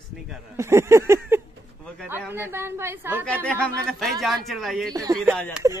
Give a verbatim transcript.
नहीं कर रहा। वो कहते हैं हमने बहन भाई वो कहते हैं हमने भाई जान चढ़वाई है तो फिर आ जाती है।